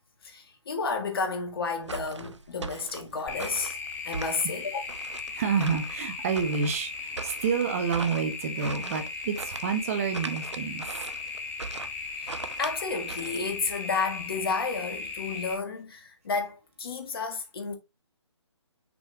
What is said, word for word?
You are becoming quite the domestic goddess, I must say. I wish. Still a long way to go, but it's fun to learn new things. Absolutely. It's that desire to learn that keeps us in,